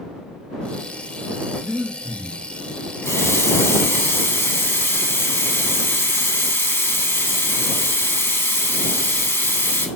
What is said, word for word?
(no speech)